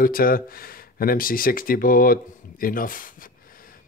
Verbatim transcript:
motor, an M C sixty board, enough